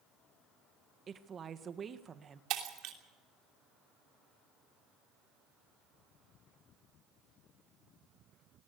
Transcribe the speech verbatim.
It flies away from him.